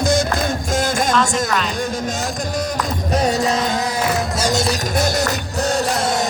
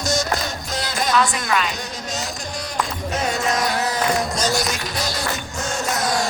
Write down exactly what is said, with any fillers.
Pausing ride.